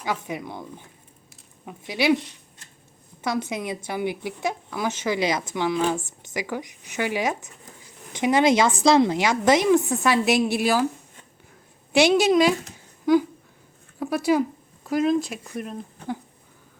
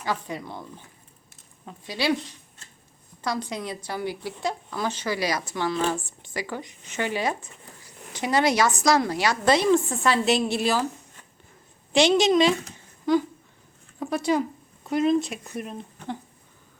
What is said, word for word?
Aferin oğlum. Aferin. Tam senin yatacağın büyüklükte ama şöyle yatman lazım. Zekoş şöyle yat. Kenara yaslanma ya. Dayı mısın sen, dengiliyorsun? Dengin mi? Hı. Kapatıyorum. Kuyruğunu çek, kuyruğunu. Hı.